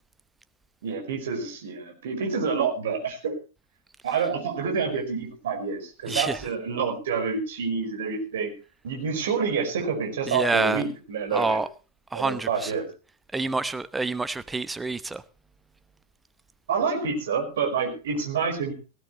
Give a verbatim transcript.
Yeah, pizza's yeah, pizza's a lot, but I don't, I don't think I'd be able to eat for five years because that's yeah. a lot of dough, cheese, and everything. You you surely get sick of it just after yeah. a week, let alone oh, a hundred percent. Are you much of are you much of a pizza eater? I like pizza, but like it's nice when